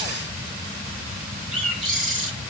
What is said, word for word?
(no speech)